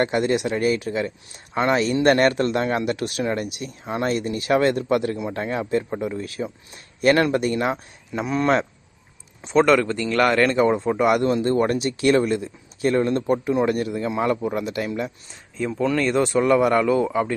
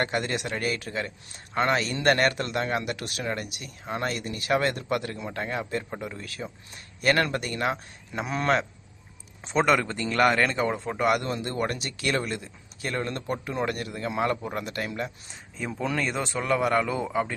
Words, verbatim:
Kathiresan ready ஆகிட்டு இருக்காரு. ஆனால் இந்த நேரத்தில் தாங்க அந்த ட்விஸ்ட்டு நடந்துச்சு. ஆனால் இது நிஷாவே எதிர்பார்த்துருக்க மாட்டாங்க. அப்பேற்பட்ட ஒரு விஷயம் என்னென்னு பார்த்தீங்கன்னா, நம்ம ஃபோட்டோ இருக்குது பார்த்தீங்களா, ரேணுகாவோட ஃபோட்டோ, அது வந்து உடஞ்சி கீழே விழுது. கீழே விழுந்து பொட்டுன்னு உடஞ்சிருதுங்க மாலை போடுற அந்த டைமில். என் பொண்ணு ஏதோ சொல்ல வராளோ அப்படின்னு